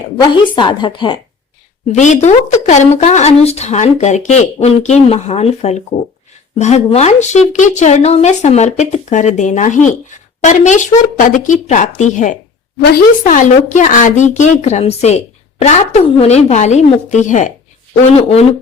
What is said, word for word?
वही साधक है। वेदोक्त कर्म का अनुष्ठान करके उनके महान फल को भगवान शिव के चरणों में समर्पित कर देना ही परमेश्वर पद की प्राप्ति है। वही सालोक्य आदि के क्रम से प्राप्त होने वाली मुक्ति है। उन उन